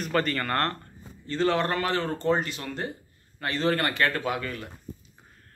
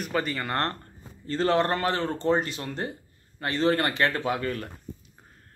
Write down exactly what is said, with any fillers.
பார்த்தீங்கன்னா இதில் வர்ற மாதிரி ஒரு குவாலிட்டிஸ் வந்து நான் இது வரைக்கும் நான் கேட்டு பார்க்கவே இல்லை.